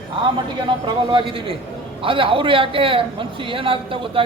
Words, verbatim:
ಆ ಮಟ್ಟಿಗೆ ನಾವು ಪ್ರಬಲವಾಗಿದ್ದೀವಿ. ಆದರೆ ಅವರು ಯಾಕೆ ಮನಸ್ಸು ಏನಾಗುತ್ತೆ ಗೊತ್ತಾಗ